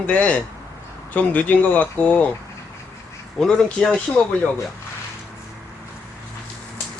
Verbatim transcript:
근데 좀 늦은 것 같고 오늘은 그냥 심어 보려고요.